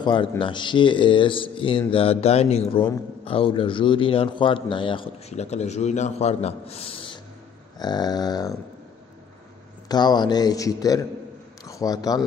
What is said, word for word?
خواردنا. She is in the dining room أو لە ژووری نان خواردنا یاخود پشیلەکە لە ژووری نان خواردنا. تاوانەیەکی تر خواتان